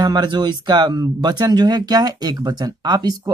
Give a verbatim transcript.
हमारा जो इसका वचन जो है क्या है, एक वचन। आप इसको